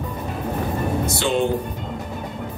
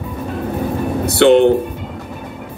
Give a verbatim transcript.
So